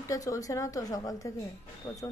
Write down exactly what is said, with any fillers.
চলছে না তো সকাল থেকে প্রচন্ড